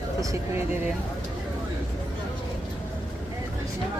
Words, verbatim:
Teşekkür ederim.